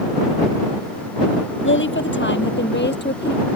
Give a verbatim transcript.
Lily for the time had been raised to a